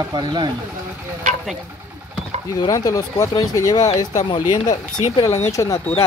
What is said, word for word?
Para el año. Y durante los cuatro años que lleva esta molienda, siempre la han hecho natural.